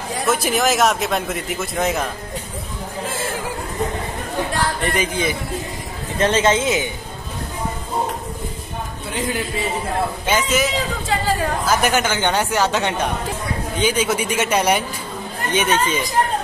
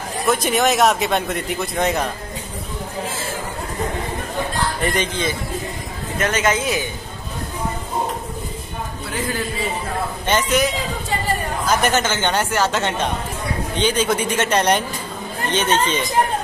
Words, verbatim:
कुछ नहीं होएगा आपके बहन को दीदी, कुछ नहीं होएगा। ये देखिए चलेगा ये ऐसे आधा घंटा लग जाना, ऐसे आधा घंटा। ये देखो दीदी का टैलेंट, ये देखिए।